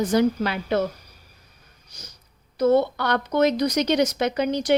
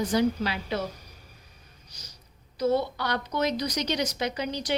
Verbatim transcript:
Doesn't matter. तो आपको एक दूसरे की रिस्पेक्ट करनी चाहिए।